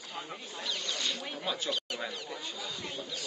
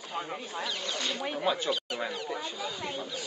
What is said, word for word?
I might jog around the pitch in a few months.